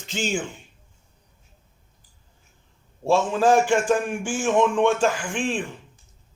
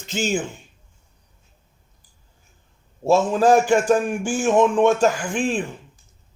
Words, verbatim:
تذكير، وهناك تنبيه وتحذير